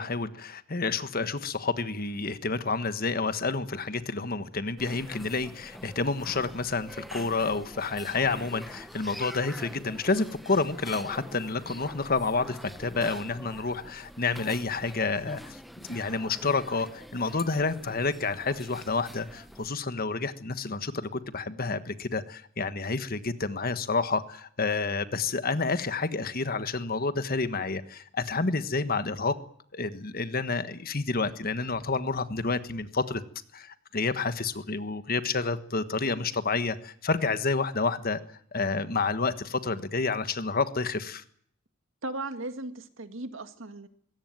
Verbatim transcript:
أحاول آآ أشوف أشوف صحابي بي اهتماماتهم عاملة إزاي، أو أسألهم في الحاجات اللي هم مهتمين بيها، يمكن نلاقي اهتمام مشترك مثلًا في الكورة أو في ح الحياة عمومًا. الموضوع ده هيفرق جدًا، مش لازم في الكورة، ممكن لو حتى نلاقي نروح نقرا مع بعض في مكتبة، أو إن إحنا نروح نعمل أي حاجة يعني مشتركة. الموضوع ده هيرج هيرجّع الحافز واحدة، واحدة، خصوصًا لو رجعت لنفس الأنشطة اللي كنت باحبها قبل كده، يعني هيفرق جدًا معايا الصراحة. آآ بس أنا آخر حاجة أخيرة علشان الموضوع ده فارق معايا، أتعامل إزاي مع الإرهاق ال اللي أنا فيه دلوقتي؟ لإن أنا يُعتبر مُرهَق دلوقتي من فترة غياب حافز وغ وغياب شغف بطريقة مش طبيعية، فارجع إزاي واحدة، واحدة آآ مع الوقت الفترة اللي جاية علشان الإرهاق ده يخف؟ طبعًا لازم تستجيب أصلًا